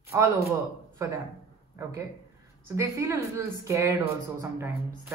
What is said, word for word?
all over for them. Okay, so they feel a little scared also sometimes.